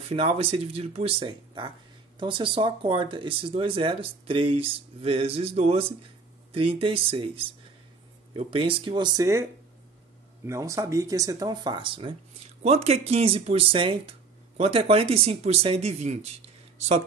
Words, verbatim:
no final vai ser dividido por cem, tá? Então, você só corta esses dois zeros, três vezes doze, trinta e seis. Eu penso que você não sabia que ia ser tão fácil, né? Quanto que é quinze por cento? Quanto é quarenta e cinco por cento de vinte? Só